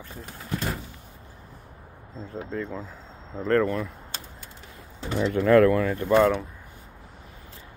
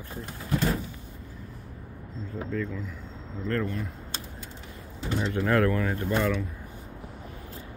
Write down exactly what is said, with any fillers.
There's that big one, a little one. And there's another one at the bottom.